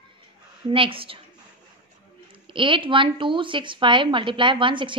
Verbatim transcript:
Next, eight one two six five multiply one sixty